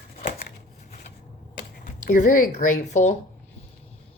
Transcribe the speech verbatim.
You're very grateful